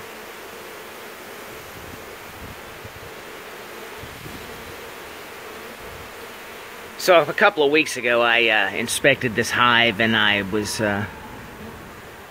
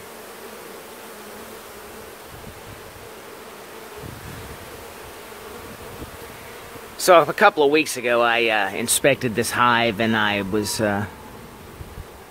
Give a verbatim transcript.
So a couple of weeks ago I uh, inspected this hive, and I was uh,